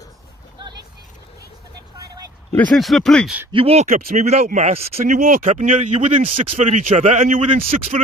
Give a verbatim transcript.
Not listening to the police, but they're trying to educate. Listening to the police? You walk up to me without masks and you walk up and you're, you're within six foot of each other and you're within six foot of